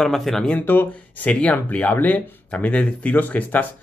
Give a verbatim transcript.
almacenamiento sería ampliable. También de deciros que estas